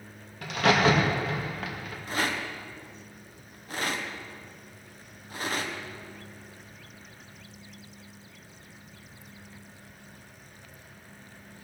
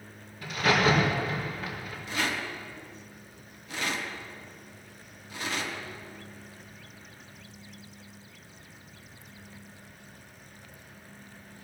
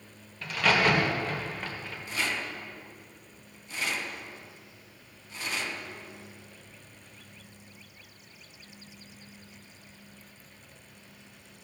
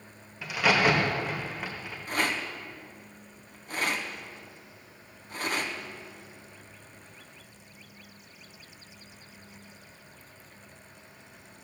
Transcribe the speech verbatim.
(no speech)